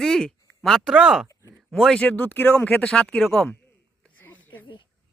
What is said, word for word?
মাত্র মহিষের দুধ কিরকম খেতে, স্বাদ কিরকম?